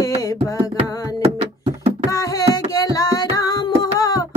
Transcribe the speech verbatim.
के बगान में काहे गेला राम हो